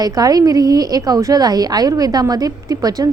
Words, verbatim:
काळी मिरी ही एक औषध आहे. आयुर्वेदामध्ये ती पचन